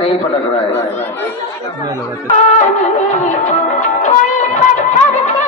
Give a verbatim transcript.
नहीं पटक रहा है।